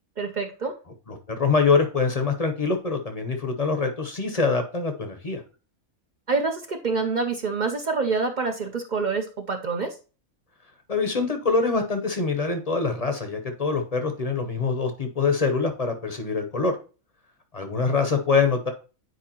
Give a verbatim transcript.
Perfecto. Los perros mayores pueden ser más tranquilos, pero también disfrutan los retos si se adaptan a tu energía. ¿Hay razas que tengan una visión más desarrollada para ciertos colores o patrones? La visión del color es bastante similar en todas las razas, ya que todos los perros tienen los mismos dos tipos de células para percibir el color. Algunas razas pueden notar